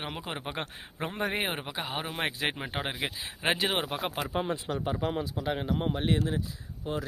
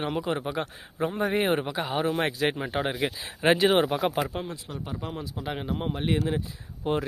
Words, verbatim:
நமக்கு ஒரு பக்கம் ரொம்பவே ஒரு பக்கம் ஆர்வமாக எக்ஸைட்மெண்ட்டோடு இருக்குது. ரஞ்சித் ஒரு பக்கம் பர்ஃபார்மன்ஸ் மேல் பர்ஃபார்மன்ஸ் பண்ணுறாங்க. நம்ம மல்லி வந்து போர்